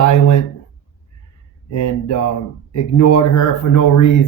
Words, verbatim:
silent and um, ignored her for no reason.